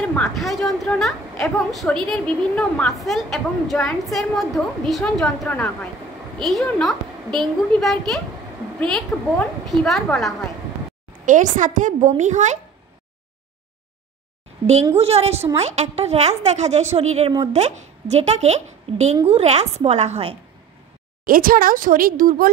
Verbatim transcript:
মাথায় যন্ত্রণা এবং শরীরের বিভিন্ন মাসেল এবং জয়েন্টসের মধ্যেও ভীষণ যন্ত্রণা হয়। এই জন্য ডেঙ্গু ফিভারকে ব্রেক বোন ফিভার বলা হয়। এর সাথে বমি হয়। ডেঙ্গু জ্বরের সময় একটা র্যাশ দেখা যায় শরীরের মধ্যে, যেটাকে ডেঙ্গু র্যাশ বলা হয়। এছাড়াও শরীর দুর্বল